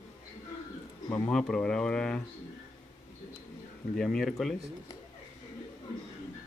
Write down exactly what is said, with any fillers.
Vamos a probar ahora el día miércoles.